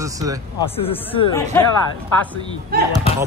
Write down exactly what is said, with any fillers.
四四啊，四十四没有啦，八十亿。好。